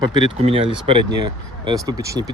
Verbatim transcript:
Попередку менялись передние ступичные